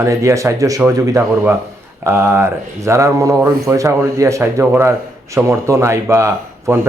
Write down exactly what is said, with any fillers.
মানে দিয়া সাহায্য সহযোগিতা করবা। আর যারা মনে করেন পয়সা করে দিয়া সাহায্য করার সমর্থ নাই বা